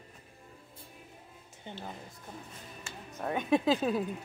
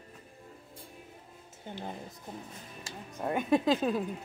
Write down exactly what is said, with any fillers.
ten dollars, come on. Sorry.